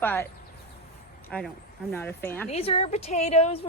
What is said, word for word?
but I don't, I'm not a fan. These are our potatoes.